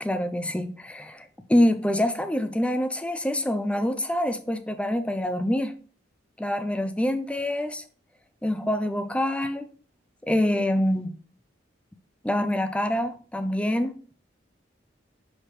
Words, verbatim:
claro que sí. Y pues ya está, mi rutina de noche es eso, una ducha, después prepararme para ir a dormir, lavarme los dientes, enjuague vocal, em, lavarme la cara también.